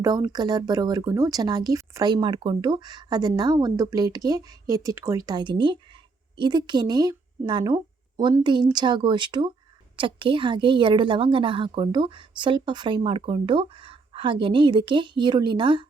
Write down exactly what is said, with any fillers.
Brown colour ಬರೋವರೆಗೂ ಚೆನ್ನಾಗಿ fry ಮಾಡಿಕೊಂಡು ಅದನ್ನು ಒಂದು ಪ್ಲೇಟ್ಗೆ ಎತ್ತಿಟ್ಕೊಳ್ತಾ ಇದ್ದೀನಿ. ಇದಕ್ಕೇ ನಾನು ಒಂದು ಇಂಚಾಗುವಷ್ಟು ಚಕ್ಕೆ ಹಾಗೆ ಎರಡು ಲವಂಗನ ಹಾಕ್ಕೊಂಡು ಸ್ವಲ್ಪ ಫ್ರೈ ಮಾಡಿಕೊಂಡು ಹಾಗೆಯೇ ಇದಕ್ಕೆ ಈರುಳ್ಳಿನ